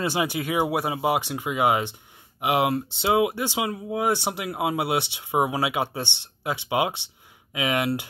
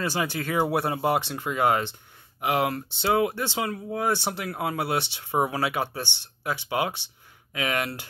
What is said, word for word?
It's ninety-two here with an unboxing for you guys. Um, so this one was something on my list for when I got this Xbox, and